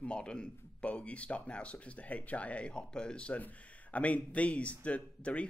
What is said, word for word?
modern bogey stock now, such as the H I A hoppers, and I mean these they're, they're even